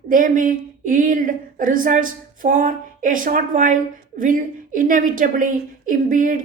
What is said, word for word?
they may yield results for a short while will inevitably impede